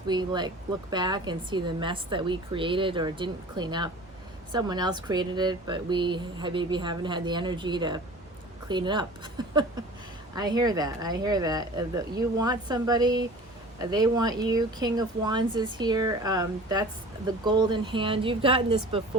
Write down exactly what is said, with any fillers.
We like look back and see the mess that we created or didn't clean up. Someone else created it, but we maybe haven't had the energy to clean it up. I hear that. I hear that. You want somebody, they want you. King of Wands is here. Um, that's the golden hand. You've gotten this before.